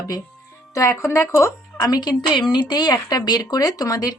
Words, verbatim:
হবে। তো এখন দেখো আমি কিন্তু এমনিতেই একটা বের করে তোমাদের